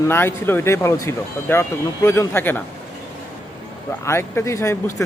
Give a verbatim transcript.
নাই ছিল ওইটাই ভালো ছিল, দেওয়ার তো কোনো প্রয়োজন থাকে না। তো আরেকটা জিনিস আমি বুঝতে